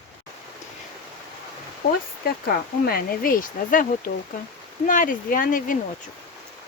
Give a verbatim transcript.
Ось така у мене вийшла заготовка на різдвяний віночок.